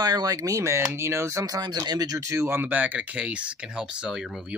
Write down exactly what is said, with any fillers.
Like me, man, you know, sometimes an image or two on the back of a case can help sell your movie.